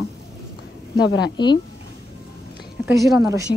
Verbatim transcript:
Dobra, i jakaś zielona roślinka.